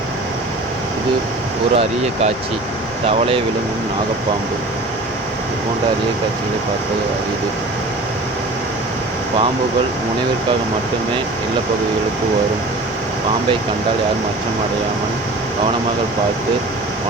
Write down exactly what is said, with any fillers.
இது ஒரு அரிய காட்சி. தவளை விழுங்கும் நாகப்பாம்பு. இது போன்ற அரிய காட்சிகளை பார்ப்பது அரிது. பாம்புகள் உணவிற்காக மட்டுமே இல்லப்பகுதிகளுக்கு வரும். பாம்பை கண்டால் யாரும் அச்சம் அடையாமல் கவனமாக பார்த்து